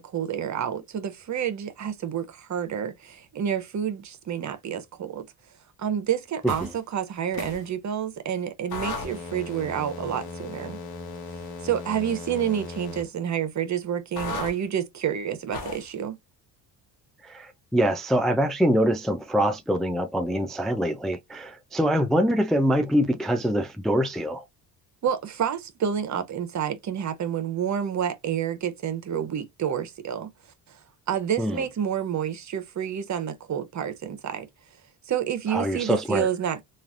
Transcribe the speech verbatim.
cold air out. So the fridge has to work harder and your food just may not be as cold. Um, this can Mhm. also cause higher energy bills and it makes your fridge wear out a lot sooner. So have you seen any changes in how your fridge is working, or are you just curious about the issue? Yes, so I've actually noticed some frost building up on the inside lately. So I wondered if it might be because of the f- door seal. Well, frost building up inside can happen when warm, wet air gets in through a weak door seal. Uh, this Hmm. makes more moisture freeze on the cold parts inside. So if you Oh, you're see so the seal smart. is not